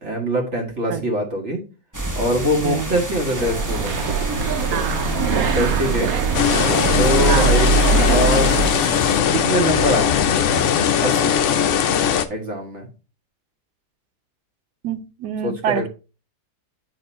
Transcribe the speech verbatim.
है, मतलब tenth class की बात होगी। और वो मॉक टेस्ट नहीं होते थे स्कूल में, मॉक टेस्ट ठीक है। तो भाई और कितने नंबर आए एग्जाम में, हम्म, सोच के पढ़ देख।